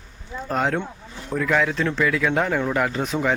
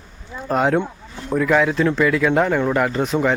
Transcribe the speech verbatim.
ആരും ഒരു കാര്യത്തിനും പേടിക്കേണ്ട. ഞങ്ങളുടെ അഡ്രസ്സും കാര്യം